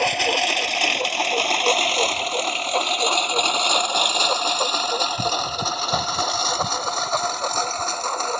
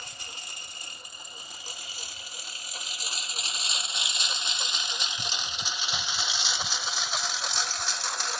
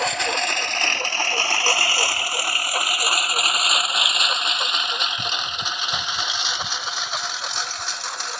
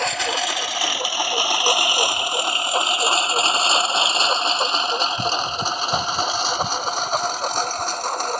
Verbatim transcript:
(no speech)